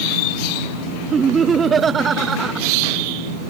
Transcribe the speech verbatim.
(no speech)